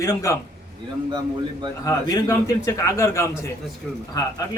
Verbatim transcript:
વિરમગામ વિરમગામ ઓલી બાજુ હા વિરમગામ થી છેક આગળ ગામ છે હા એટલે